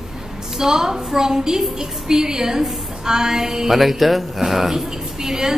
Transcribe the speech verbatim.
So from this experience, I. Mana kita? From this experience.